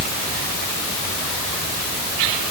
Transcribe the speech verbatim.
(no speech)